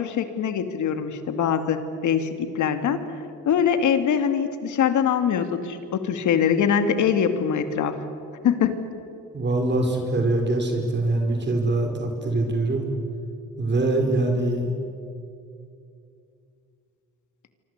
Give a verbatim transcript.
şekline getiriyorum işte bazı değişik iplerden. Öyle evde hani hiç dışarıdan almıyoruz o tür, o tür şeyleri. Genelde el yapımı etrafı. Vallahi süper ya, gerçekten yani bir kez daha takdir ediyorum. Ve yani